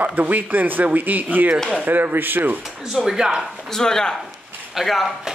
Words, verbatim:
the wheat thins that we eat here at every shoot. This is what we got. This is what I got. I got